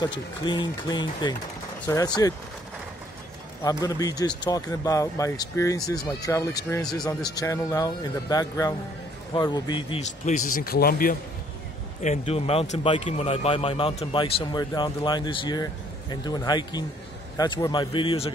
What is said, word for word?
Such a clean, clean thing. So that's it. I'm going to be just talking about my experiences, my travel experiences on this channel now. In the background part will be these places in Colombia and doing mountain biking when I buy my mountain bike somewhere down the line this year and doing hiking. That's where my videos are